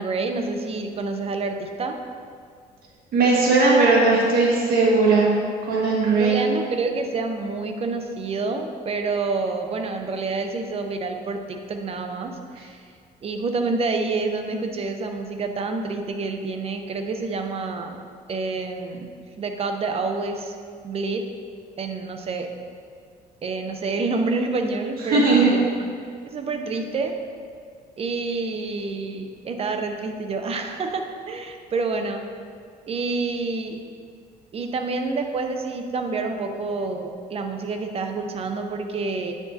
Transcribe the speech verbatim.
Ray, no sé si conoces al artista. Me suena, pero no estoy segura. Conan En realidad no Gray. creo que sea muy conocido, pero bueno, en realidad él se hizo viral por TikTok nada más. Y justamente ahí es donde escuché esa música tan triste que él tiene, creo que se llama eh, The God That Always Bleed, en no sé, eh, no sé el nombre en español, pero es súper triste y estaba re triste yo. Pero bueno, y, y también después decidí cambiar un poco la música que estaba escuchando porque